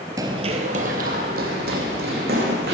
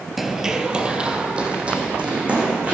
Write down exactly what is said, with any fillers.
(no speech)